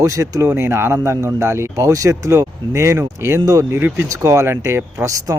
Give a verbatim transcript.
భవిష్యత్తులో నేను ఆనందంగా ఉండాలి, భవిష్యత్తులో నేను ఏందో నిరూపించుకోవాలంటే ప్రస్తుతం